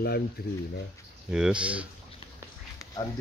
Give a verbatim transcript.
Lime tree, no? Yes. yes. And